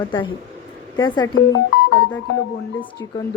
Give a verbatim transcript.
आहे. त्यासाठी मी अर्धा किलो बोनलेस चिकन